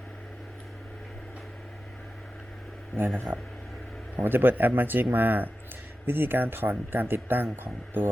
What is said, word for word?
นี่นะครับผมก็จะเปิดแอป Magic มาวิธีการถอนการติดตั้งของตัว